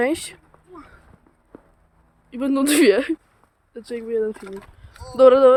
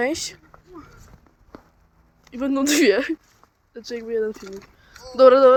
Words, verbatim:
część. I będą dwie. Znaczy jakby jeden filmik. Dobra, dobra.